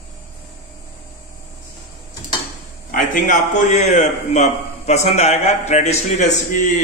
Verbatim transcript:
I think आपको ये पसंद आएगा। Traditionally recipe